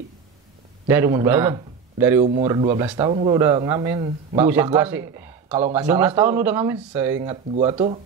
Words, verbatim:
Dari umur berapa, nah, Bang? Dari umur dua belas tahun gue udah ngamen. Buset, gua sih kalau nggak salah dua belas tahun udah ngamen. Seingat gua tuh